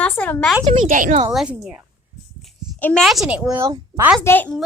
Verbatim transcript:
I said, imagine me dating an eleven-year-old. Imagine it, Will. I was dating